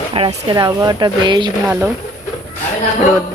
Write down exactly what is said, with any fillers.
আর আজকের আবহাওয়াটা বেশ ভালো, রোদ